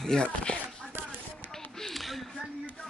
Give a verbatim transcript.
Yep.